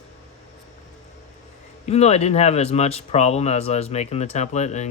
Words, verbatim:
Even though I didn't have as much problem as I was making the template and